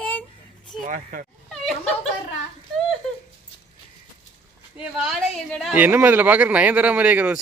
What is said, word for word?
என்ன மாதிரி பாக்குற நயன்தாரா மாதிரி